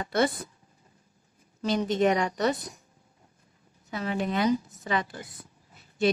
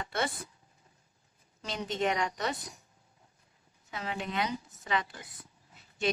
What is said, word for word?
ratus min tiga ratus sama dengan seratus.